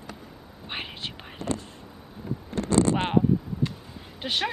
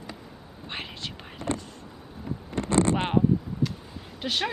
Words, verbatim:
Why did you buy this? Wow. To show